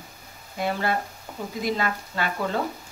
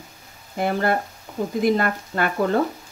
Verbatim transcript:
তাই আমরা প্রতিদিন না না করলেও